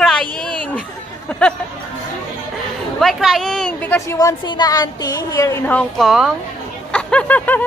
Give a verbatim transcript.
Crying. Why crying? Because you won't see na auntie here in Hong Kong?